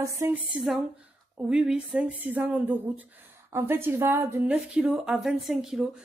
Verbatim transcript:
cinq six ans, oui oui, cinq six ans de route. En fait, il va de neuf kilos à vingt-cinq kilos.